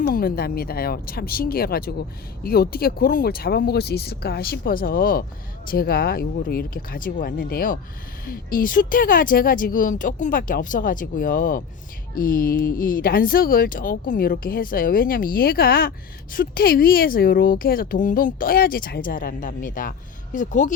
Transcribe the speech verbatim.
먹는답니다요. 참 신기해가지고 이게 어떻게 그런 걸 잡아먹을 수 있을까 싶어서 제가 요거를 이렇게 가지고 왔는데요. 이 수태가 제가 지금 조금밖에 없어가지고요. 이, 이 란석을 조금 이렇게 했어요. 왜냐면 얘가 수태 위에서 이렇게 해서 동동 떠야지 잘 자란답니다. 그래서 거기